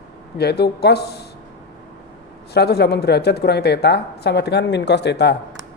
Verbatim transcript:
yaitu cos seratus delapan puluh derajat dikurangi theta sama dengan min cos theta.